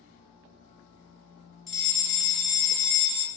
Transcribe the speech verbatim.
(no speech)